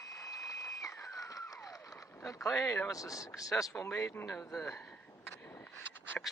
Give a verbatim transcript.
Okay, that was a successful maiden of the